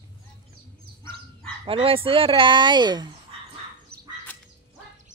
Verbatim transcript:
ป้ารวยซื้ออะไร